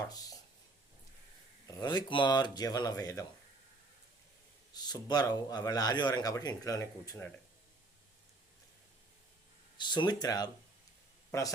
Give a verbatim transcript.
రవికుమార్ జీవన వేదం. సుబ్బారావు ఆవేళ ఆదివారం కాబట్టి ఇంట్లోనే కూర్చున్నాడు. సుమిత్ర